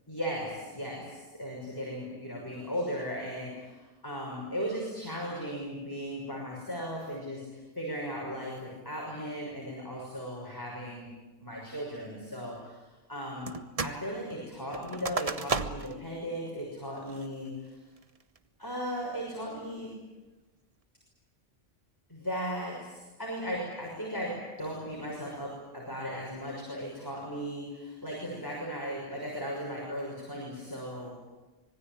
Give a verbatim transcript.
Yes, yes, and just getting, you know, being older, and, um, it was just challenging being by myself and just figuring out life without him, and then also having my children. So, um, I feel like it taught me though, it taught me independence, it taught me, uh, it taught me that I mean, I I think I don't beat myself up about it as much, but it taught me like, 'cause back when I like I said, I was in my early twenties, so